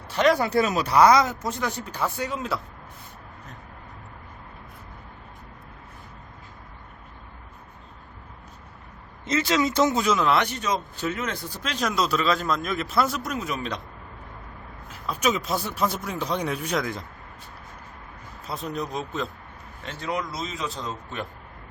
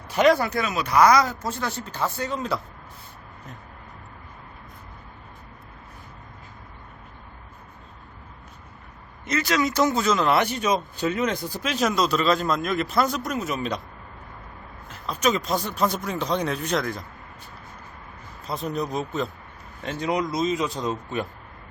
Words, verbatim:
타이어 상태는 뭐 다 보시다시피 다 새 겁니다. 일 점 이 톤 구조는 아시죠? 전륜에 서스펜션도 들어가지만 여기 판스프링 구조입니다. 앞쪽에 파스, 판스프링도 확인해 주셔야 되죠. 파손 여부 없고요. 엔진 오일 누유조차도 없고요.